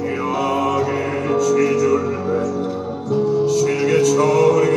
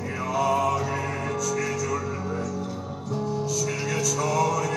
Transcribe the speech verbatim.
양이 찢을래 실개처리